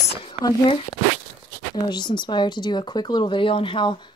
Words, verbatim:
on here, and I was just inspired to do a quick little video on how